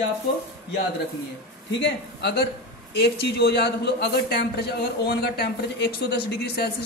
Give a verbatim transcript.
आपको याद रखनी है, ठीक है। अगर एक चीज और याद रख लो, अगर टेम्परेचर अगर ओवन का टेम्परेचर एक सौ दस डिग्री सेल्सियस